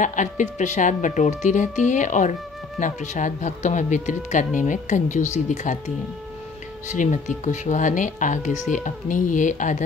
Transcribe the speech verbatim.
अर्पित प्रसाद बटोरती रहती है और अपना प्रसाद भक्तों में वितरित करने में कंजूसी दिखाती हैं। श्रीमती कुशवाहा ने आगे से अपनी ये आदत